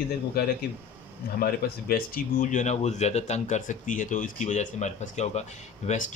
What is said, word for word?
इधर वो कह रहा है कि हमारे पास वेस्टिब्यूल जो है ना वो ज़्यादा तंग कर सकती है, तो इसकी वजह से हमारे पास क्या होगा, वेस्ट